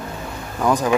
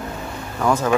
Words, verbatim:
Vamos a ver.